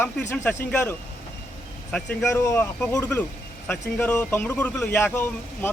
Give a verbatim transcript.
రామకృష్ణ సచిన్ గారు సచిన్ గారు అప్ప కొడుకులు సచిన్ గారు తమ్ముడు కొడుకులు ఏకో మా